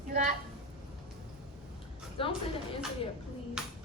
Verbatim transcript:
You got? Don't say the answer yet, please.